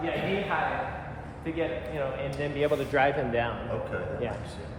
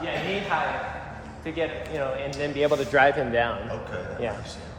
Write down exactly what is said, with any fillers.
Yeah, he had to get, you know, and then be able to drive him down. Okay, that yeah. makes sense.